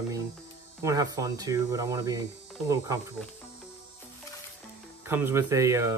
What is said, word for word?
I mean, I want to have fun too, but I want to be a little comfortable. Comes with a uh,